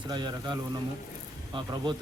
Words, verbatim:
ఐదు రకాలు ఉన్నాము. మా ప్రభుత్వం